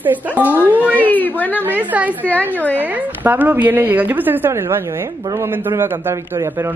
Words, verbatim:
Uy, buena mesa este año, ¿eh? Pablo bien le llega. Yo pensé que estaba en el baño, ¿eh? Por un momento no iba a cantar Victoria, pero no.